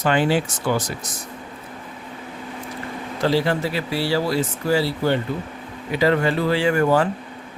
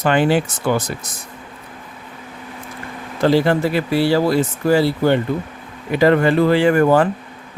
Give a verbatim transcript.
Sine x cos x. তাহলে এখান থেকে পেয়ে যাব এ স্কোয়ার ইকুয়াল টু, এটার ভ্যালু হয়ে যাবে ওয়ান